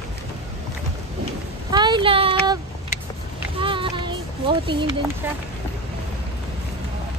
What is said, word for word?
Hi, love! Hi! Wow, tingin din siya.